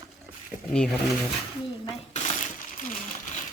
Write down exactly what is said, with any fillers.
นี่ครับนี่ครับมีอีกไหม